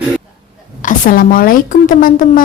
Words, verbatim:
Assalamualaikum teman-teman.